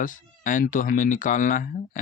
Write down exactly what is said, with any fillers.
बस एन तो हमें निकालना है।